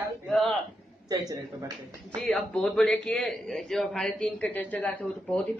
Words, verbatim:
जी अब बहुत बढ़िया किए, जो हमारे टीम के टेस्ट लगा थे वो तो बहुत ही